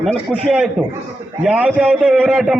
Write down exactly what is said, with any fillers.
ನನಗೆ ಖುಷಿ ಆಯಿತು. ಯಾವುದ್ಯಾವುದೋ ಹೋರಾಟ